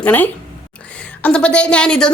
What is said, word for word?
അങ്ങനെ അന്നപ്പോഴത്തേ ഞാനിതൊന്ന്